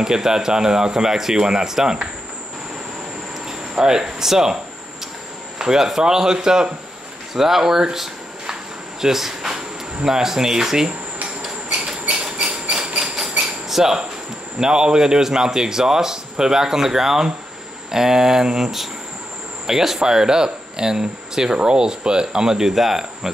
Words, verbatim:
Get that done, and I'll come back to you when that's done. All right, so we got the throttle hooked up, so that works just nice and easy. So now all we gotta do is mount the exhaust, put it back on the ground, and I guess fire it up and see if it rolls, but I'm gonna do that.